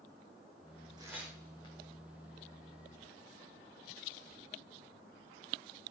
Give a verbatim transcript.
(no speech)